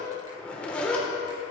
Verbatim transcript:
(no speech)